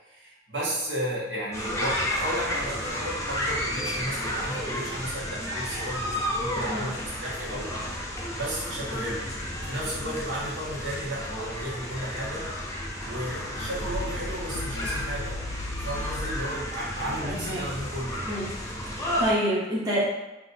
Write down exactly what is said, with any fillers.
بس يعني لو باحاول أعمل أ أكبر connection مثلًا عمل connection مثلًا لأن أنا لسه برضه في الجديد وأنا ما كنتش مرتاح فيه أوي، بس شكله حلو. في نفس الوقت يبقى عندي طقم تاني لأ هو مريح وكل حاجة، وشكله برضه حلو بس مش أحسن حاجة، فاهمة قصدي؟ اللي هو ع عامل mix كده ما بين كله. إمم. طيب أنت